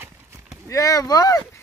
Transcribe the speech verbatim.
Yeah, boy.